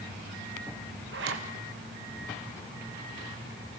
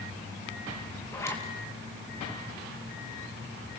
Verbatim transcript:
(no speech)